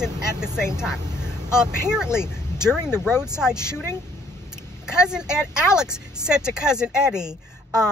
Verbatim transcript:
at the same time. Apparently, during the roadside shooting, Cousin Ed, Alex said to Cousin Eddie,